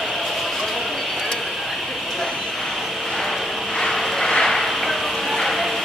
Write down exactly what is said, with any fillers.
(no speech)